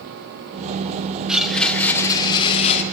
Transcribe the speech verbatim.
(no speech)